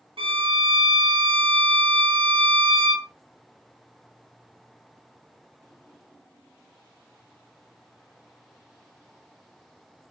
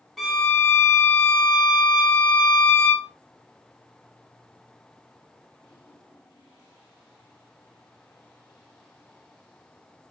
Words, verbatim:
(no speech)